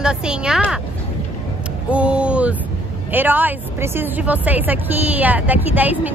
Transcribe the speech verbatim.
Assim, ah, os heróis, preciso de vocês aqui daqui dez minutos.